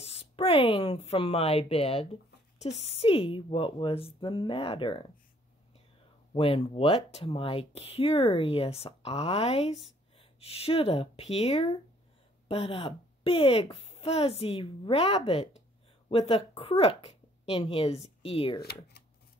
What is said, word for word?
sprang from my bed to see what was the matter, when what to my curious eyes should appear but a big fuzzy rabbit with a crook in his ear.